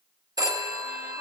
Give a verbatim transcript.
(no speech)